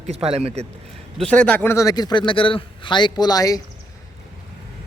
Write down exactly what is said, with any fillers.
नक्कीच पाहायला मिळतात. दुसरं दाखवण्याचा नक्कीच प्रयत्न करेल. हा एक पोल आहे.